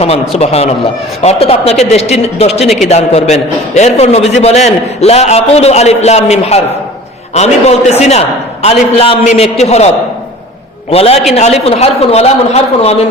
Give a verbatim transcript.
সমান সুবহানাল্লাহ। অর্থাৎ আপনাকে দশটি দশটি নেকি দান করবেন। এরপর নবীজি বলেন লা আকুলু আলিফ লাম মিম হারফ, আমি বলতেছি না আলিফ লাম মিম একটি হরফ, ওয়ালাকিন আলিফুন হারফুন ওয়া লামুন হারফুন ওয়া মিম